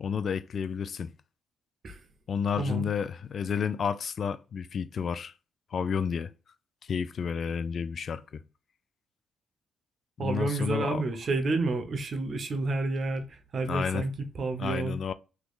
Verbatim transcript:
Onu da ekleyebilirsin. Onun Tamam. haricinde Ezel'in Arts'la bir feat'i var. Pavyon diye. Keyifli ve eğlenceli bir şarkı. Ondan Pavyon güzel sonra abi. Şey değil mi o? Işıl ışıl her yer. Her yer aynen. sanki Aynen pavyon. o.